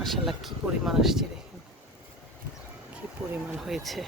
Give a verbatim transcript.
মাশাআল্লাহ কি পরিমাণ আসছে, দেখেন কি পরিমাণ হয়েছে।